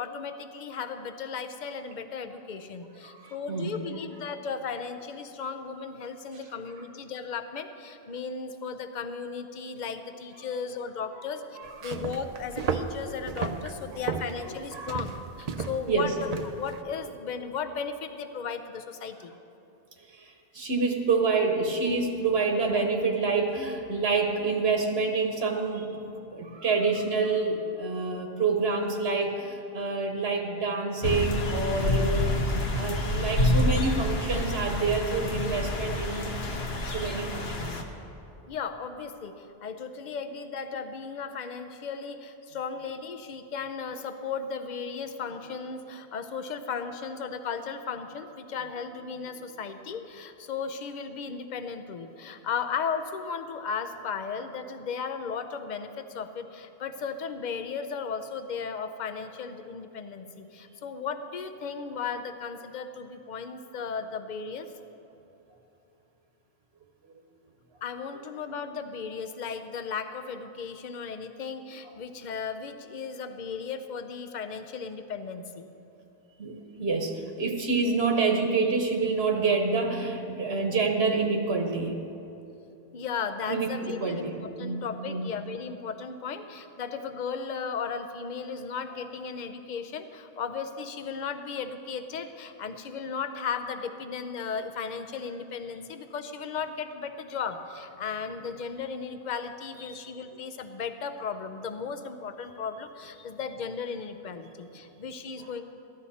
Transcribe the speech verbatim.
automatically have a better lifestyle and a better education. So, do you believe that uh, financially strong women helps in the community development? Means for the community, like the teachers or doctors, they work as a teachers and a doctor, so they are financially strong. So, what Yes. what is ben- what benefit they provide to the society? She will provide she is provide the benefit like like investment in some traditional uh, programs like uh, like dancing or uh, like so many functions are there for investment in so many things. Yeah, obviously. I totally agree that uh, being a financially strong lady, she can uh, support the various functions, uh, social functions, or the cultural functions which are held to be in a society. So she will be independent to it. Uh, I also want to ask Payal that there are a lot of benefits of it, but certain barriers are also there of financial independency. So, what do you think are the considered to be points uh, the barriers? I want to know about the barriers, like the lack of education or anything which uh, which is a barrier for the financial independency. Yes, if she is not educated she will not get the uh, gender inequality Yeah, that's a very inequality. important topic. Yeah, very important point that if a girl uh, or a female is not getting an education, obviously she will not be educated and she will not have the dependent uh, financial independency because she will not get a better job, and the gender inequality will she will face a better problem. The most important problem is that gender inequality, which she is going